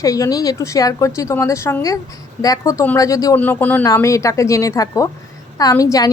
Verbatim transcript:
সেই জন্যই একটু শেয়ার করছি তোমাদের সঙ্গে। দেখো তোমরা যদি অন্য কোনো নামে এটাকে জেনে থাকো, তা আমি জানি